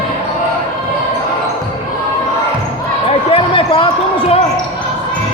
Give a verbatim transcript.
Hey, ken hem even aan, kom eens hoor.